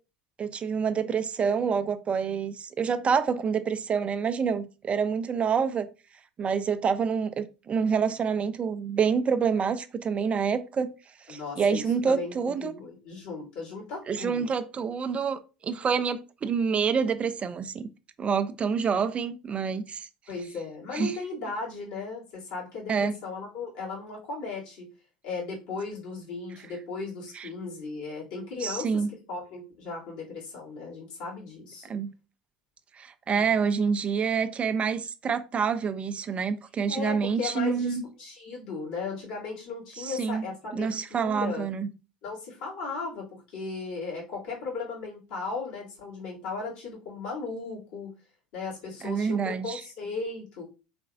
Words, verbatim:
Eu tive uma depressão logo após. Eu já estava com depressão, né? Imagina, eu era muito nova, mas eu estava num, eu- num relacionamento bem problemático também na época. E Nossa, aí isso juntou também tudo, contribui. Junta, junta tudo. junta tudo, e foi a minha primeira depressão, assim. Logo tão jovem, mas. Pois é, mas não tem idade, né, você sabe que a É, depressão ela não ela não acomete, eh, depois dos vinte, depois dos quinze, eh, tem crianças sim. que sofrem já com depressão, né, a gente sabe disso. É, hoje em dia é que é mais tratável isso, né? Porque É, porque é antigamente mais não. discutido, né, antigamente não tinha essa Sim, essa não se falava, abertura. né? Não se falava, porque, eh, qualquer problema mental, né, de saúde mental era tido como maluco, né, as É pessoas tinham verdade. preconceito.